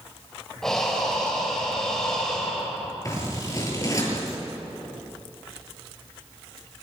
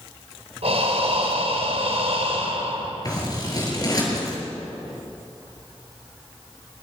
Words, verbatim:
(no speech)